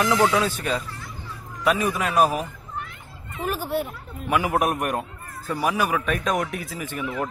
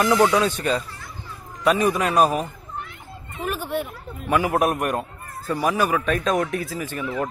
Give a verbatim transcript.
மண்ணு போட்டோன்னு வச்சுக்க, தண்ணி ஊற்றினா என்ன ஆகும்? மண்ணு போட்டாலும் போயிடும். சரி, மண்ணு அப்புறம் டைட்டாக ஒட்டிக்கிச்சுன்னு வச்சுக்க அந்த ஓட்டை.